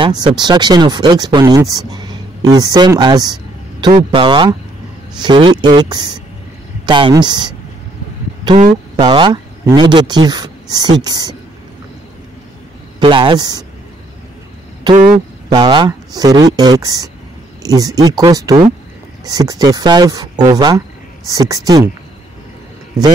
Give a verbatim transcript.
Subtraction of exponents is same as two power three x times two power negative six plus two power three x is equals to sixty-five over sixteen.